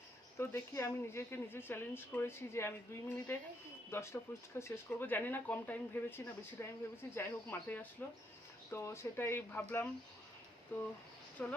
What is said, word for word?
তো দেখি আমি নিজেকে নিজে চ্যালেঞ্জ করেছি যে আমি দুই মিনিটে দশটা ফুচকা শেষ করব। জানি না কম টাইম ভেবেছি না বেশি টাইম ভেবেছি, যাই হোক মাথায় আসলো, তো সেটাই ভাবলাম। তো চলো